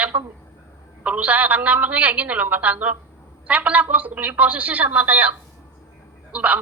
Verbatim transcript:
apa berusaha, karena maksudnya kayak gini loh Mas Sandro, saya pernah di posisi sama kayak Mbak